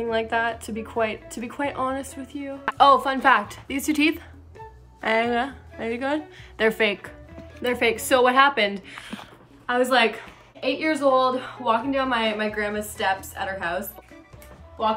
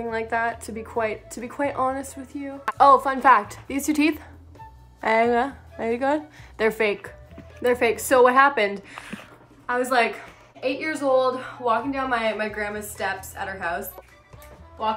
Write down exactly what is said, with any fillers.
like that, to be quite to be quite honest with you. Oh, fun fact, these two teeth, uh, very good, they're fake. They're fake. So what happened, I was like eight years old, walking down my, my grandma's steps at her house.